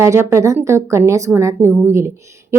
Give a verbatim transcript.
राजा प्रधान तर कन्यास वनात निघून गेले.